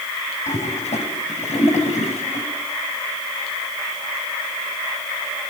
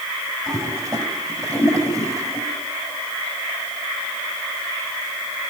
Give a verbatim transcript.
(no speech)